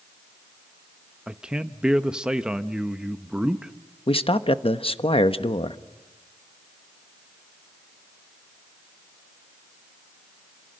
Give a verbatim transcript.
I can't bear the sight on you, you brute. We stopped at the squire's door.